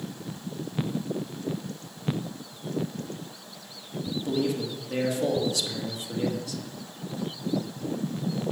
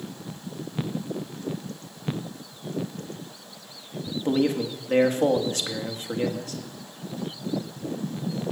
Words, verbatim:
Believe me, they are full of the spirit of forgiveness.